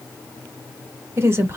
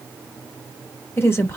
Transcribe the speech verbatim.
It is impossible.